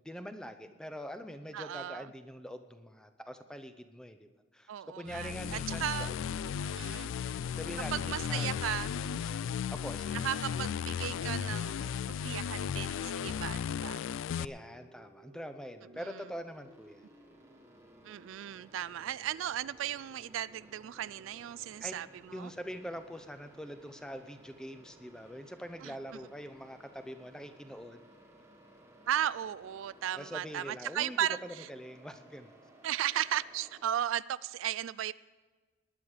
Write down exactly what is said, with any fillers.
'Di naman lagi, pero alam mo 'yun, medyo gagaan Oo. din yung loob nung mga tao sa paligid mo, eh, 'di ba? So, Oo nga, kunyari nga eh, at minsan tsaka sa sabihin kapag natin, masaya um ka opo, sige. nakakapagbigay ka ng kasiyahan din sa iba, 'di ba? Ayan, tama. Ang drama, eh, 'no? Pero Mm. totoo naman po 'yan. Mm, tama. A ano ano pa yung maidadagdag mo kanina, yung Ay, sinasabi yung mo? sabihin ko lang po sana tulad nung sa video games, 'di ba? Minsan 'pag naglalaro ka yung mga katabi mo nakikinood. Ah, oo. Tapos Tama, sabihin tama. nila, Tsaka "Uy, yung hindi ka parang pala magaling." Mga gano'n. Oo, antok si ay ano ba yu